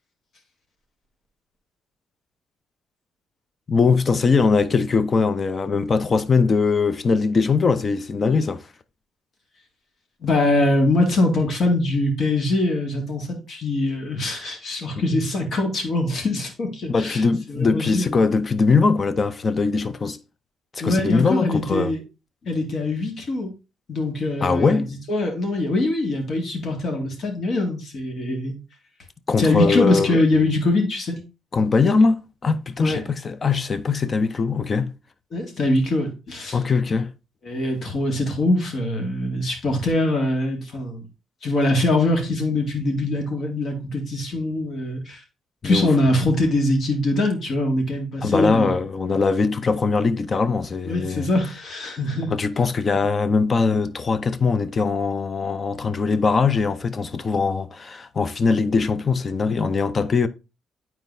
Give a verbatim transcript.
Bon, putain, ça y est, on a quelques coins, on est à même pas trois semaines de finale Ligue des Champions, là, c'est c'est une dinguerie, ça. Bah, moi, tu sais, en tant que fan du P S G, euh, j'attends ça depuis euh, genre que j'ai cinq ans, tu vois, en plus. Donc, euh, Bah, depuis, de- c'est vraiment depuis, c'est stylé. quoi, depuis deux mille vingt, quoi, la dernière finale de Ligue des Champions. C'est quoi, c'est Ouais, et deux mille vingt, encore, non, elle contre... euh, était, elle était à huis clos. Donc, Ah euh, ouais? dis-toi, non, il y a- oui, oui, il n'y a pas eu de supporters dans le stade, ni rien. C'est c'est à Contre, huis clos parce qu'il euh, y avait eu du Covid, tu sais. contre Bayern, là? Ah, putain, je savais pas que Ouais, c'était... Ah, je savais pas que c'était à huis clos, ok. ouais, c'était à huis clos. Ouais. Ok, ok. Et trop, c'est trop ouf. euh, les supporters, euh, enfin, tu vois la ferveur qu'ils ont depuis le début de la, co- de la compétition. euh, De Plus on ouf. a affronté des équipes de dingue, tu vois, on est quand même Ah bah passé. là, euh, euh, on a lavé toute la première ligue, littéralement, Oui, c'est c'est... ça. Quand tu penses qu'il y a même pas euh, trois quatre mois, on était en... en train de jouer les barrages, et en fait, on se retrouve en, en finale Ligue des Champions, c'est une dinguerie, en ayant tapé